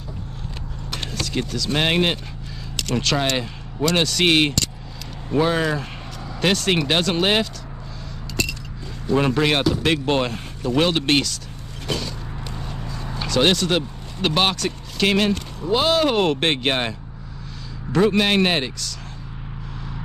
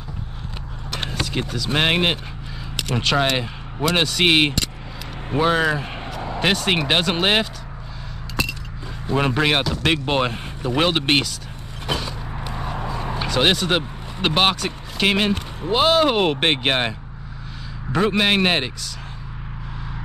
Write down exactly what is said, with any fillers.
Let's get this magnet. I'm gonna try, we're gonna see where this thing doesn't lift. We're gonna bring out the big boy, the wildebeest. So this is the, the box it came in. Whoa, big guy. Brute Magnetics.